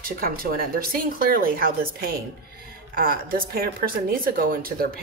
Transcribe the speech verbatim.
to come to an end. They're seeing clearly how this pain, uh, this pain person needs to go into their pain.